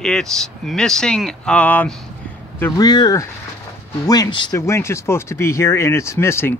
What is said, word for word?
It's missing um, the rear winch. The winch is supposed to be here and it's missing.